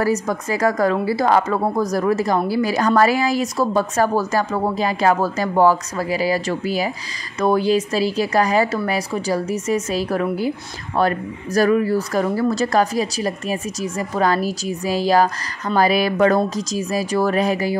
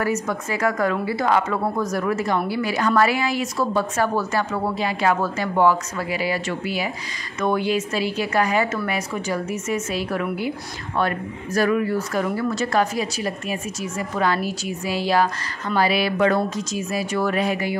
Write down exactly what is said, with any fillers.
और इस बक्से का करूँगी तो आप लोगों को ज़रूर दिखाऊंगी। मेरे हमारे यहाँ इसको बक्सा बोलते हैं, आप लोगों के यहाँ क्या बोलते हैं, बॉक्स वगैरह या जो भी है। तो ये इस तरीके का है, तो मैं इसको जल्दी से सही करूँगी और ज़रूर यूज़ करूँगी। मुझे काफ़ी अच्छी लगती हैं ऐसी चीज़ें, पुरानी चीज़ें या हमारे बड़ों की चीज़ें जो रह गई